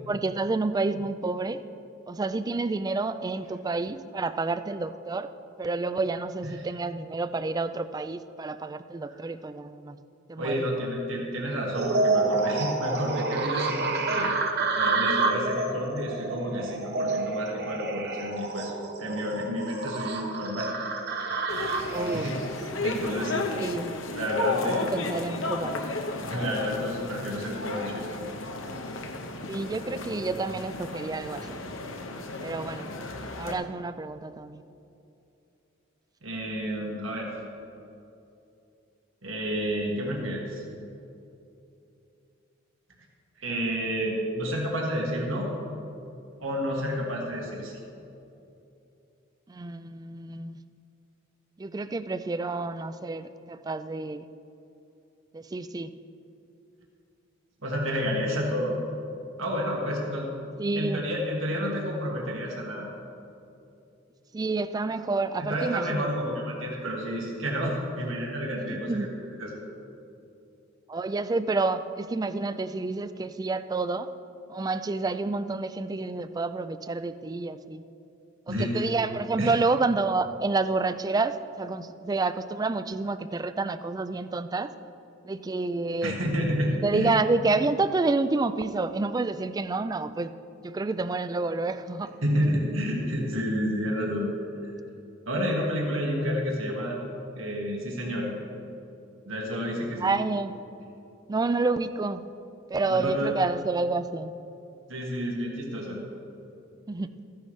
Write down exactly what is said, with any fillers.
porque estás en un país muy pobre. O sea, sí tienes dinero en tu país para pagarte el doctor, pero luego ya no sé si tengas dinero para ir a otro país para pagarte el doctor y pues ya no te Oye, mueres. no, tiene- tiene- tienes razón porque me acordé, me acordé que vi la semana que eh, me parece que en Colombia estoy como en el cinco por ciento más rico de la población y pues en mi, en mi mente soy normal. Uy, Entonces sí, sí, la verdad me pongo a me, pensar en eso también. me agradezco súper que no se hubiera dicho eso. Y yo creo que yo también escogería algo así. Pero bueno, ahora hazme una pregunta también. Eh, a ver, eh, ¿qué prefieres? Eh, ¿no ser capaz de decir no o no ser capaz de decir sí? Mm, yo creo que prefiero no ser capaz de decir sí. O sea, te negarías a todo. Ah, bueno, pues no- en teoría, Sí, en teoría no te comprometerías a nada. sí, está mejor. Entonces Aparte, está mejor imagínate. como que mantienes, pero si dices que no, imagínate la cantidad de cosas que tendrás que hacer. Oh, ya sé, pero es que imagínate si dices que sí a todo, o manches, hay un montón de gente que se puede aprovechar de ti y así. O que te digan, por ejemplo, luego cuando en las borracheras se, acos- se acostumbra muchísimo a que te retan a cosas bien tontas, de que, que te digan así que aviéntate del último piso y no puedes decir que no, no, pues yo creo que te mueres luego, luego. Sí, sí, sí, tienes razón. Ahora hay una película de Jim Carrey que se llama eh, Sí, señor. Entonces solo dice que sí. Ay, no, no lo ubico, pero No, yo creo que ha no, de ser algo así. sí, sí, es bien chistosa.